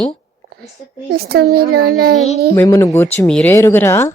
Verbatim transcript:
మిమ్మును గూర్చి మీరే ఎరుగరా?